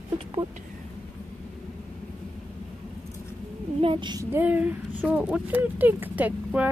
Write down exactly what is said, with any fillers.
let's put match there. So what do you think, Tech Rat?